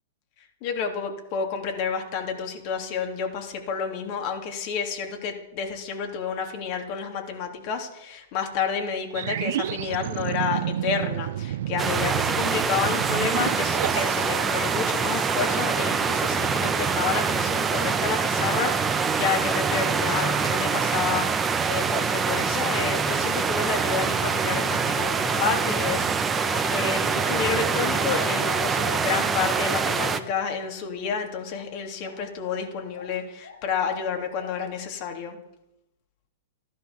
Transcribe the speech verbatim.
Yo creo que puedo, puedo comprender bastante tu situación. Yo pasé por lo mismo, aunque sí es cierto que desde siempre tuve una afinidad con las matemáticas. Más tarde me di cuenta que esa afinidad no era eterna, que a medida que se complicaban los problemas, yo solamente me mucho más fuerte en cosas que me empezaban a cosas correctas en la pizarra, ya que me preguntaba, no me pasaba eh, por memorizaciones. Entonces sí tuve una ayuda de mis compañeros para participar y todo. Eh, mi ingeniero electrónico es gran parte de la práctica en su vida, entonces él siempre estuvo disponible para ayudarme cuando era necesario.